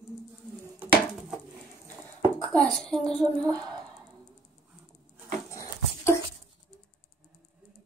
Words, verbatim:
Guys, I think there's one.